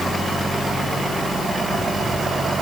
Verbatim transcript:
(no speech)